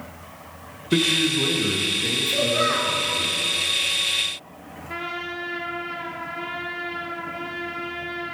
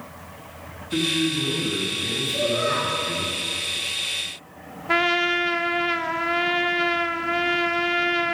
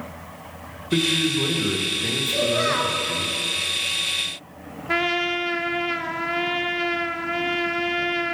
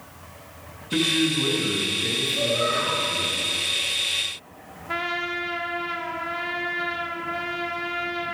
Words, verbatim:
Two years later, James Ferrara.